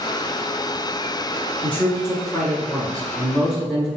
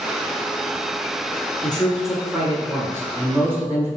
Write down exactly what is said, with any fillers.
Insurers took private flights, and most of them to